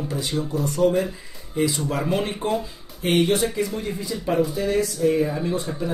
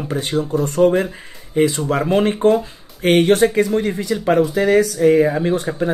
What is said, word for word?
compresión crossover, eh, subarmónico. Eh, yo sé que es muy difícil para ustedes, eh, amigos que apenas